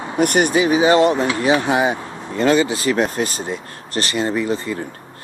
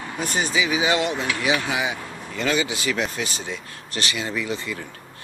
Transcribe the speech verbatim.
This is David Allotman here. Uh, you're not going to see my face today, just going to be looking around.